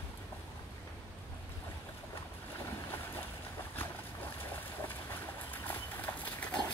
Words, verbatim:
(no speech)